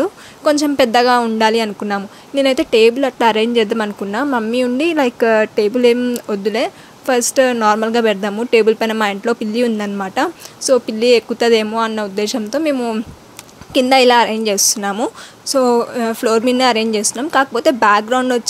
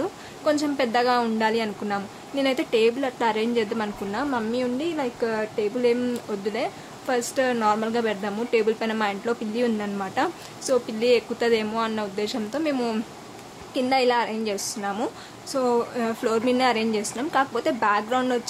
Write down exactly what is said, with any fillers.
కొంచెం పెద్దగా ఉండాలి అనుకున్నాము. నేనైతే టేబుల్ అట్లా అరేంజ్ చేద్దాం అనుకున్నా. మమ్మీ ఉండి లైక్ టేబుల్ ఏం వద్దులే, ఫస్ట్ నార్మల్గా పెడదాము, టేబుల్ పైన మా ఇంట్లో పిల్లి ఉందన్నమాట, సో పిల్లి ఎక్కుతుందేమో అన్న ఉద్దేశంతో మేము కింద ఇలా అరేంజ్ చేస్తున్నాము. సో ఫ్లోర్ మీద అరేంజ్ చేస్తున్నాం. కాకపోతే బ్యాక్గ్రౌండ్ వచ్చి